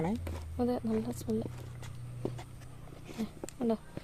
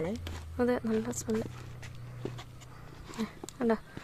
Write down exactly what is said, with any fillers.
അതെ, നല്ല സ്മെല്ല്. അല്ല